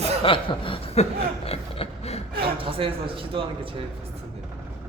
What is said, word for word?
다음 자세에서 시도하는 게 제일 베스트인데.